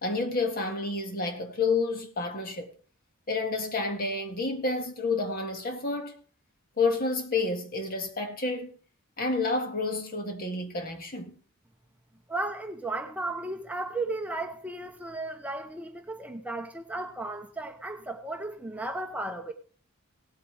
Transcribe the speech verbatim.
A nuclear family is like a close partnership where understanding deepens through the honest effort, personal space is respected, and love grows through the daily connection. While in joint families, everyday life feels li- lively because interactions are constant and support is never far away.